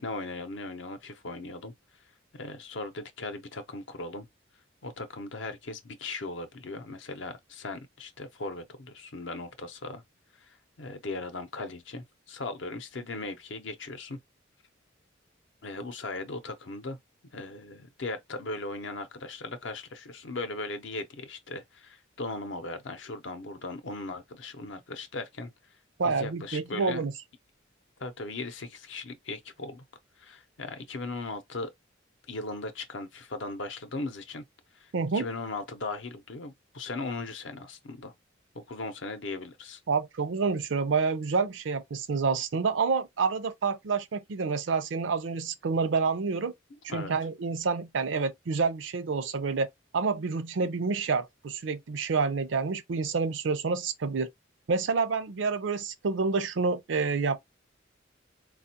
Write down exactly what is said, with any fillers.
Ne oynayalım ne oynayalım FIFA oynayalım. Ee, sonra dedik ki hadi bir takım kuralım. O takımda herkes bir kişi olabiliyor. Mesela sen işte forvet oluyorsun, ben orta saha, e, diğer adam kaleci. Sallıyorum, istediğin mevkiye geçiyorsun. E, bu sayede o takımda e, diğer ta, böyle oynayan arkadaşlarla karşılaşıyorsun. Böyle böyle diye diye işte donanım haberden şuradan buradan onun arkadaşı bunun arkadaşı derken biz Bayağı büyük bir yaklaşık ekip böyle oldunuz. tabii tabii yedi sekiz kişilik bir ekip olduk. Yani iki bin on altı yılında çıkan FIFA'dan başladığımız için Hı hı. iki bin on altı dahil oluyor. Bu sene onuncu sene aslında. dokuz on sene diyebiliriz. Abi çok uzun bir süre. Bayağı güzel bir şey yapmışsınız aslında. Ama arada farklılaşmak iyidir. Mesela senin az önce sıkılmanı ben anlıyorum. Çünkü Evet. hani insan yani evet güzel bir şey de olsa böyle ama bir rutine binmiş ya artık. Bu sürekli bir şey haline gelmiş. Bu insanı bir süre sonra sıkabilir. Mesela ben bir ara böyle sıkıldığımda şunu e, yap